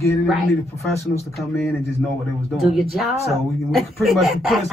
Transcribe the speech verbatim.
get it. Right. We needed professionals to come in and just know what they was doing. Do your job. So we, we pretty much put us